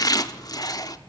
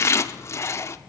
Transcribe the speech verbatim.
(no speech)